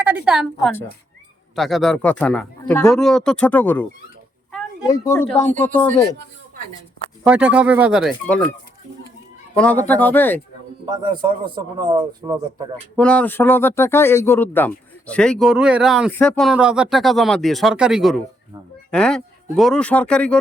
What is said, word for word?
টাকা দিতাম আচ্ছা টাকা দেওয়ার কথা না তো গরু তো ছোট গরু এই গরুর দাম কত হবে কয় টাকা হবে বাজারে বলেন পনেরো হাজার টাকা হবে বাজারে সর্বোচ্চ পনেরো ষোলো হাজার টাকা পনেরো ষোলো হাজার টাকা এই গরুর দাম সেই গরু এরা আনছে পনেরো হাজার টাকা জমা দিয়ে সরকারি গরু হ্যাঁ গরু সরকারি গরু